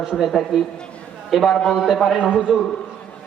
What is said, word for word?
শুনে থাকি। এবার বলতে পারেন হুজুর